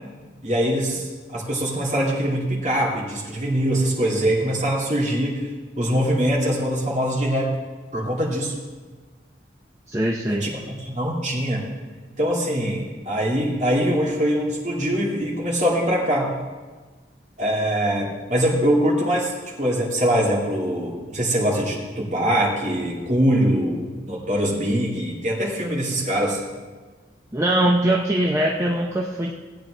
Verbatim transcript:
E aí eles, as pessoas começaram a adquirir muito picape, disco de vinil, essas coisas. E aí começaram a surgir os movimentos e as bandas famosas de rap por conta disso. Sei, sei. Antigamente não tinha. Então assim, aí, aí hoje foi onde explodiu e, e começou a vir pra cá. É, mas eu, eu curto mais, tipo, exemplo, sei lá, exemplo, não sei se você gosta de Tupac, Coolio, Notorious Big, tem até filme desses caras. Não, pior que rap eu nunca fui